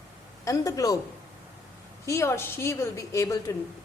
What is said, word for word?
and the globe, he or she will be able to